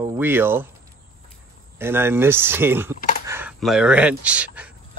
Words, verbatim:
a wheel and I'm missing my wrench.